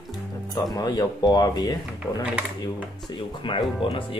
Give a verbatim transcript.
tọt máu dầu bò vía, bọn nó đi xịu xịu máu bọn nó xịu